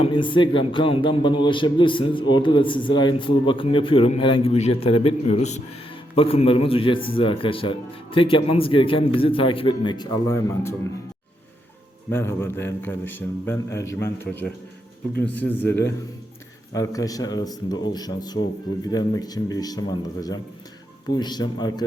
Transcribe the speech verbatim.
Instagram kanalından bana ulaşabilirsiniz. Orada da sizlere ayrıntılı bakım yapıyorum. Herhangi bir ücret talep etmiyoruz. Bakımlarımız ücretsizdir arkadaşlar. Tek yapmanız gereken bizi takip etmek. Allah'a emanet olun. Merhaba değerli kardeşlerim. Ben Ercüment Hoca. Bugün sizlere arkadaşlar arasında oluşan soğukluğu gidermek için bir işlem anlatacağım. Bu işlem arkadaşlar